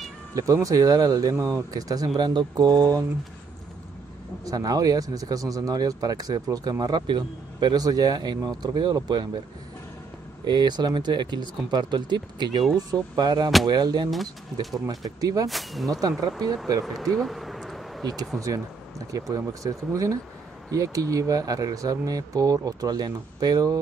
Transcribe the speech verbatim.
Le podemos ayudar al aldeano que está sembrando con zanahorias, en este caso son zanahorias, para que se produzca más rápido, pero eso ya en otro video lo pueden ver. Eh, solamente aquí les comparto el tip que yo uso para mover aldeanos de forma efectiva, no tan rápida pero efectiva, y que funciona. Aquí ya pueden ver que funciona, y aquí iba a regresarme por otro aldeano, pero